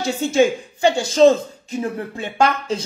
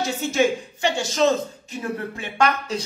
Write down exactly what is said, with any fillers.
J C J fait des choses qui ne me plaisent pas et